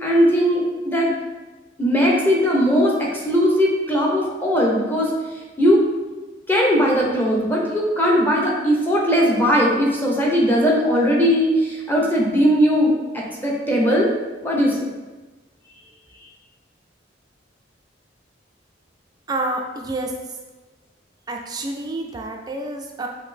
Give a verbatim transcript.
I think that makes it the most exclusive club of all because you can buy the clothes, but you can't buy the effortless vibe if society doesn't already, I would say, deem you expectable. What do you say? Uh, yes, actually, that is a